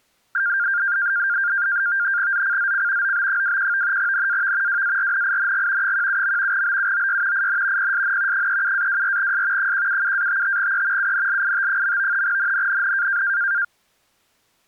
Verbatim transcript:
(no speech)